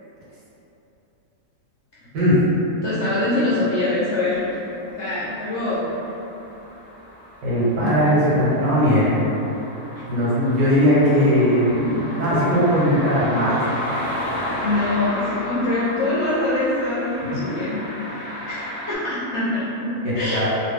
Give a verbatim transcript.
Mm, Entonces, estaba de filosofía, debes saber. O sea, algo. el parásito, no, ni idea. No, yo diría que, no, así como por inventar Marte. No, así concreto. Tú lo vas a saber, está muy difícil. Bien. Bien, dale.